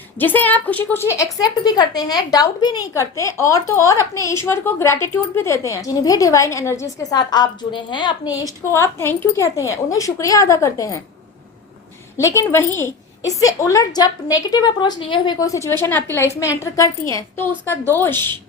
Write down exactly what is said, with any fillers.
जिसे आप खुशी खुशी एक्सेप्ट भी करते हैं, डाउट भी नहीं करते, और तो और अपने ईश्वर को ग्रेटिट्यूड भी देते हैं। जिन भी डिवाइन एनर्जीज के साथ आप जुड़े हैं, अपने इष्ट को आप थैंक यू कहते हैं, उन्हें शुक्रिया अदा करते हैं। लेकिन वहीं इससे उलट जब नेगेटिव अप्रोच लिए हुए कोई सिचुएशन आपकी लाइफ में एंटर करती है, तो उसका दोष